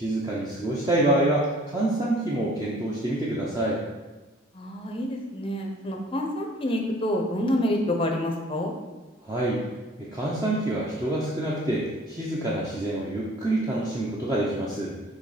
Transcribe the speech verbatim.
静かに過ごしたい場合は、閑散期も検討してみてください。ああ、いいですね。その閑散期に行くとどんなメリットがありますか？はい。え閑散期は人が少なくて、静かな自然をゆっくり楽しむことができます。